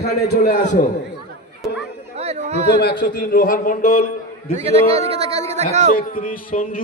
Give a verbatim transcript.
এখানে চলে আসো। প্রথম একশো তিন রোহান মন্ডল, দ্বিতীয় একশো একত্রিশ সঞ্জু।